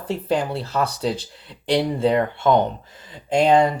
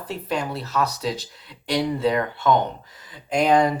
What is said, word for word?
family hostage in their home. And